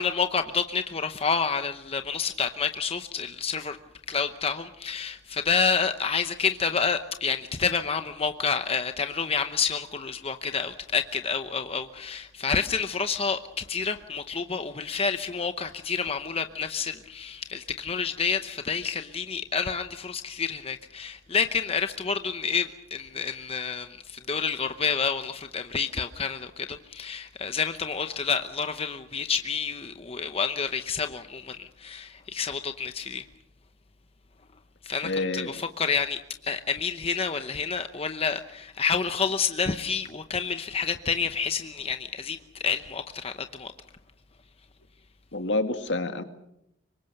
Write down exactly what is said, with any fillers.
الموقع بدوت نت ورفعوها على المنصه بتاعت مايكروسوفت السيرفر كلاود بتاعهم. فده عايزك انت بقى يعني تتابع معاهم الموقع، اه تعمل لهم يا عم صيانه كل اسبوع كده او تتاكد او او او فعرفت ان فرصها كتيره ومطلوبه، وبالفعل في مواقع كتيره معموله بنفس التكنولوجي ديت، فده يخليني انا عندي فرص كتير هناك. لكن عرفت برضو ان ايه ان ان في الدول الغربيه بقى ولنفرض امريكا وكندا وكده زي ما انت ما قلت، لا لارافيل وبي اتش بي وانجلر يكسبوا عموما يكسبوا دوت نت في دي. فانا كنت آه، بفكر يعني اميل هنا ولا هنا، ولا احاول اخلص اللي انا فيه واكمل في الحاجات التانية بحيث ان يعني ازيد علم اكتر على قد ما اقدر. والله بص انا